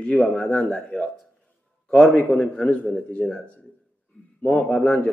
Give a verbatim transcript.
انرژی و معدن در هرات کار میکنیم، هنوز به نتیجه نرسیدیم. ما قبلا